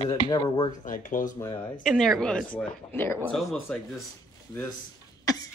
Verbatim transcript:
It never worked. I closed my eyes. And there it was. What? There it was. It's almost like this, this